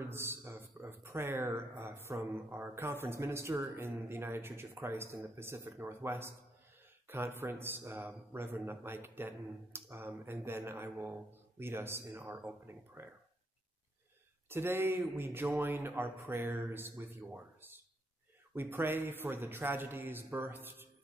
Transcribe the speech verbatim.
Words of, of prayer uh, from our conference minister in the United Church of Christ in the Pacific Northwest Conference, uh, Reverend Mike Denton, um, and then I will lead us in our opening prayer. Today we join our prayers with yours. We pray for the tragedies birthed